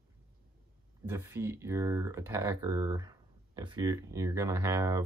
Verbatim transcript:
defeat your attacker, if you're, you're gonna have